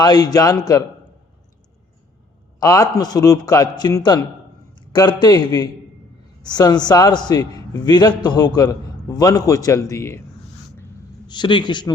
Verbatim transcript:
आई जानकर आत्मस्वरूप का चिंतन करते हुए संसार से विरक्त होकर वन को चल दिए। श्री कृष्ण